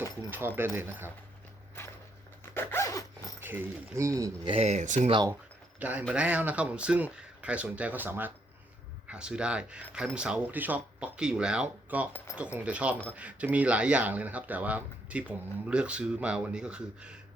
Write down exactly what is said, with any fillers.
ตกคุณชอบได้เลยนะครับโอเคนี่แย่ซึ่งเราได้มาแล้วนะครับผมซึ่งใครสนใจก็สามารถหาซื้อได้ใครเป็นสาวกที่ชอบป๊อกกี้อยู่แล้วก็ก็คงจะชอบนะครับจะมีหลายอย่างเลยนะครับแต่ว่าที่ผมเลือกซื้อมาวันนี้ก็คือ